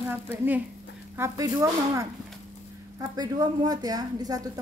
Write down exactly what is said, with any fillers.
H P nih, H P dua muat. H P dua muat ya di satu tempat.